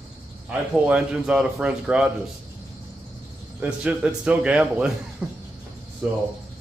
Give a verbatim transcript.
I pull engines out of friends' garages. It's just, it's still gambling. So.